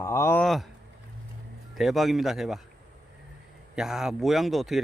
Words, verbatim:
아, 대박입니다, 대박. 야, 모양도 어떻게